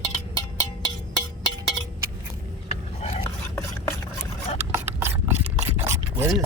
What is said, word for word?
What is